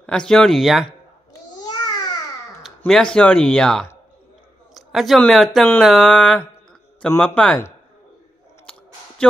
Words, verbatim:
啊，小驴呀、啊？没有小驴呀、啊？啊，就没有灯了啊？怎么办？就。